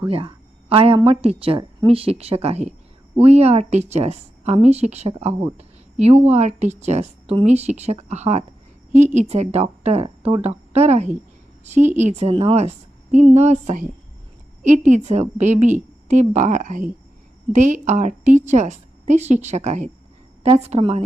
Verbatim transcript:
ऐकूया. I am a teacher. मी शिक्षक आहे. We R teachers. आम्ही शिक्षक आहोत. You R teachers. तुम्ही शिक्षक आहात. He is a doctor. तो डॉक्टर आहे. शी इज अ नर्स. ती नर्स आहे. It is a baby. ते बाळ आहे. They are teachers. ते शिक्षक आहेत. त्याचप्रमाणे